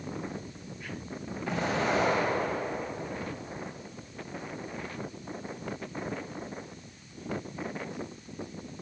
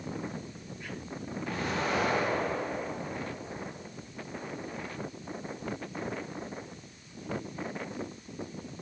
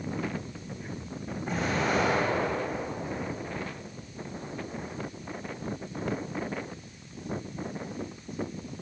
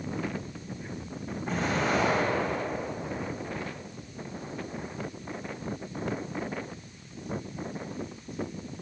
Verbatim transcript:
(no speech)